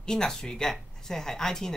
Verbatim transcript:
industry 嘅，即係 I T